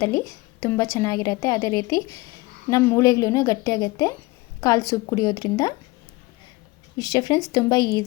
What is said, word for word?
ರಕ್ತದಲ್ಲಿ ತುಂಬ ಚೆನ್ನಾಗಿರುತ್ತೆ. ಅದೇ ರೀತಿ ನಮ್ಮ ಮೂಳೆಗಳೂ ಗಟ್ಟಿಯಾಗುತ್ತೆ ಕಾಲು ಸೂಪ್ ಕುಡಿಯೋದ್ರಿಂದ. ಇಷ್ಟೇ ಫ್ರೆಂಡ್ಸ್, ತುಂಬ ಈಸಿ